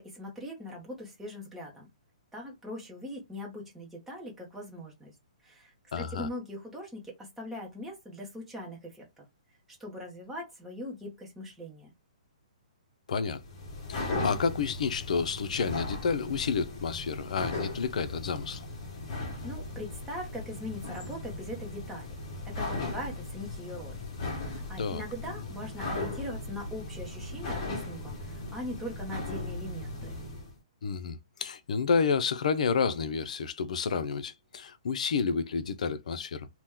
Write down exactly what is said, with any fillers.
и смотреть на работу свежим взглядом. Так проще увидеть необычные детали как возможность. Кстати, Ага. многие художники оставляют место для случайных эффектов, чтобы развивать свою гибкость мышления. Понятно. А как уяснить, что случайная деталь усиливает атмосферу, а не отвлекает от замысла? Ну, представь, как изменится работа без этой детали. Это помогает оценить ее роль. А Так. иногда важно ориентироваться на общее ощущение от рисунка, а не только на отдельные элементы. Мгм. Иногда я сохраняю разные версии, чтобы сравнивать, усиливает ли деталь атмосферу.